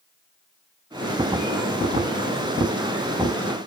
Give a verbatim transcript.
(no speech)